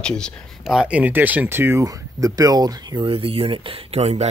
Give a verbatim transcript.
Uh, in addition to the build, here we have the unit going back